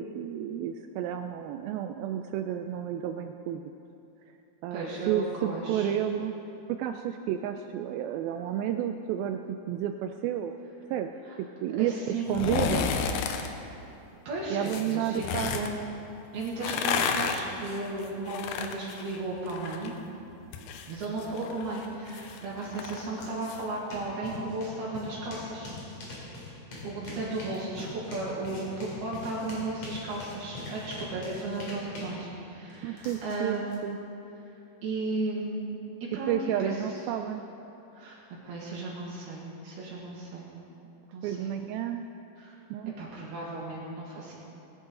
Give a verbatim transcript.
e se calhar não, é um, é uma pessoa que não lida bem com os outros. Ah, Pois eu se, se for arrojo. ele, porque achas que, que achas, ele é um homem adulto, agora tipo, desapareceu, percebes? Tipo, ia-se Assim, esconder e pois, assim, abandonar o fica. carro. Em muitas vezes acho que o mal uma vez me ligou para a mãe, mas ele não falou com a mãe. Dava a sensação que estava a falar com alguém que o bolso estava nas calças. O dentro do bolso, desculpa, o telefone estava no bolso das calças. Ah, desculpa, é dentro do bolso. Não sei se Ah, e, e E para pronto, que e horas? Não depois. sabem. Epá, isso eu já não sei. Isso eu já não sei. Não Foi de sei. manhã, não? Epá, provavelmente, não faço.